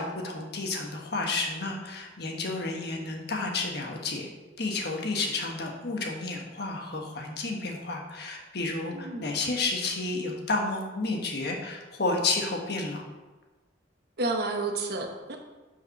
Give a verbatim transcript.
不同地层的化石呢，研究人员能大致了解地球历史上的物种演化和环境变化，比如哪些时期有盗墓灭绝或气候变冷。原来如此。